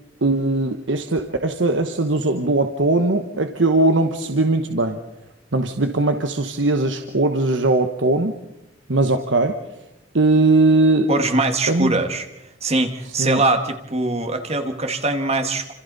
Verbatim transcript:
Eh, Esta, esta, esta do, do outono é que eu não percebi muito bem. Não percebi como é que associas as cores ao outono, mas ok. Cores mais Eh, a mim- escuras. Sim, sei sim, lá, tipo aquele, o castanho mais escuro